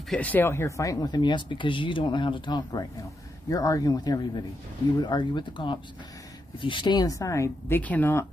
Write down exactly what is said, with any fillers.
stay out here fighting with them? Yes, because you don't know how to talk right now. You're arguing with everybody. You would argue with the cops. If you stay inside, they cannot